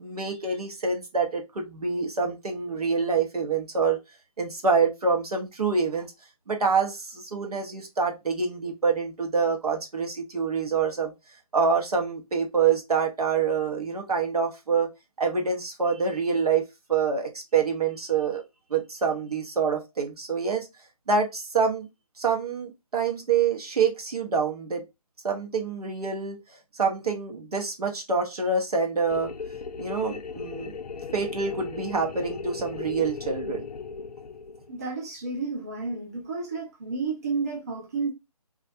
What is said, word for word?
make any sense that it could be something real life events or inspired from some true events. But as soon as you start digging deeper into the conspiracy theories or some or some papers that are uh, you know kind of uh, evidence for the real life uh, experiments uh, with some these sort of things, so yes, that some sometimes they shakes you down, that something real, something this much torturous and uh, you know mm, fatal could be happening to some real children. That is really wild because, like, we think that Hawking